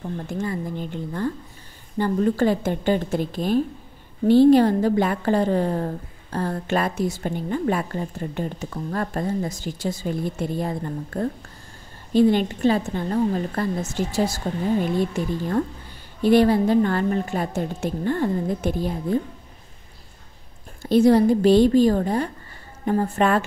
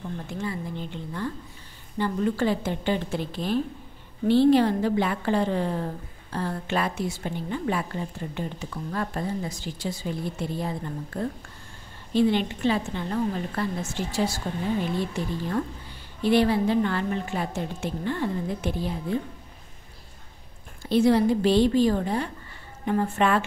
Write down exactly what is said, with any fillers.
இப்போ பார்த்திங்களா அந்த நீடில் தான் நான் ப்ளூ கலர் த்ரெட் எடுத்திருக்கேன். நீங்கள் வந்து பிளாக் கலர் கிளாத் யூஸ் பண்ணிங்கன்னா பிளாக் கலர் த்ரெட் எடுத்துக்கோங்க. அப்போ தான் அந்த ஸ்டிச்சஸ் வெளியே தெரியாது நமக்கு. இந்த நெட் கிளாத்னால உங்களுக்கு அந்த ஸ்டிச்சஸ் கொஞ்சம் வெளியே தெரியும். இதே வந்து நார்மல் கிளாத் எடுத்திங்கன்னா அது வந்து தெரியாது. இது வந்து பேபியோட நம்ம ஃப்ராக்